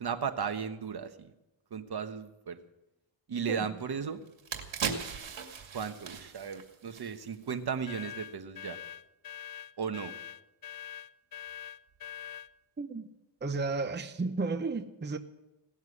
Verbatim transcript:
una patada bien dura, así, con todas sus fuerzas. Y le dan por eso, ¿cuánto? A ver, no sé, cincuenta millones de pesos ya. ¿O no? O sea, eso